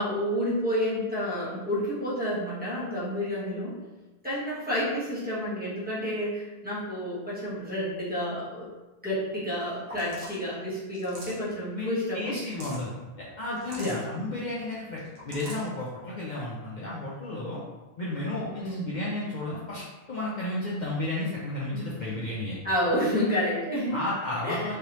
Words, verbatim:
ఆ! ఊడిపోయేంత ఉడికిపోతదనమాట దమ్ బిర్యానీలో. కానీ నాకు ఫ్రై పీస్ ఇష్టమండి. ఎందుకంటే నాకు కొంచెం రెడ్‌గా, గట్టిగా, క్రంచీగా, క్రిస్పీగా ఉంటే కొంచెం మీకు ఎక్కువ ఇష్టము. టేస్టీగా ఉండాలి. ఎ అది ఆ దమ్ బిర్యానీ గాని ఫ్రె మీరేదైనా ఒక హోటల్‌కెళ్ళామనుకోండి. ఆ హోటల్‌లో మీరు మెనూ ఓపెన్ చేసి బిర్యానీ అని చూడగానే ఫస్ట్ మనకు కనిపించేది దమ్ బిర్యానీ, సెకండ్ కనిపించేది ఫ్రై బిర్యానీయే. అవును. కరెక్ట్. ఆ తర్వాత